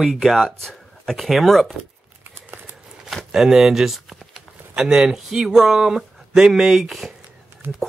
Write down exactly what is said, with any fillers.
We got a camera up, and then just, and then heat ROM. They make